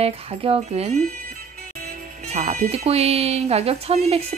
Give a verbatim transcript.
가격은 자 비트코인 가격 천이백십